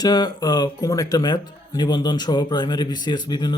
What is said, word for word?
এটা কমন একটা ম্যাথ, নিবন্ধন সহ প্রাইমারি বিসিএস বিভিন্ন